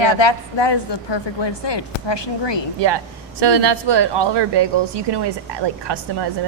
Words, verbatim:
Yeah, that's that is the perfect way to say it. Fresh and green. Yeah. So and that's what all of our bagels. You can always like customize them.